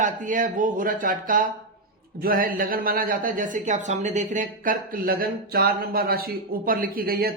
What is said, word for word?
आती है वो गोराचाट का जो है लगन माना जाता है। जैसे कि आप सामने देख रहे हैं कर्क लगन, चार नंबर राशि ऊपर लिखी गई है।